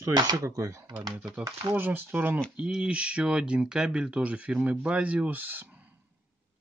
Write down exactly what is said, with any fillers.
Что еще какой? Ладно, этот отложим в сторону. И еще один кабель тоже фирмы Basius.